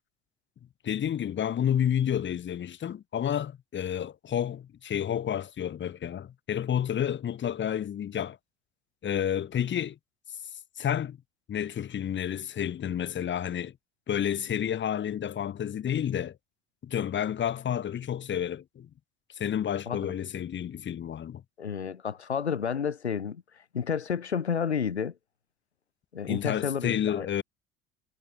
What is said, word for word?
Dediğim gibi ben bunu bir videoda izlemiştim ama e, Hog şey Hogwarts diyorum hep ya. Harry Potter'ı mutlaka izleyeceğim. E, peki sen ne tür filmleri sevdin mesela hani böyle seri halinde fantazi değil de diyorum ben Godfather'ı çok severim. Senin başka Valla, böyle sevdiğin bir film var mı? e, Godfather'ı ben de sevdim. Interception falan iyiydi. E, Interstellar iyiydi. Interstellar